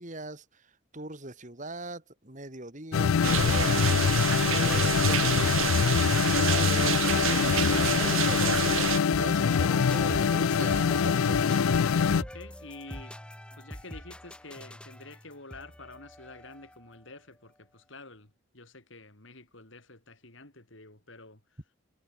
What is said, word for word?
días, tours de ciudad, mediodía. Y pues ya que dijiste que tendría que volar para una ciudad grande como el D F, porque pues claro, el, yo sé que México, el D F está gigante, te digo, pero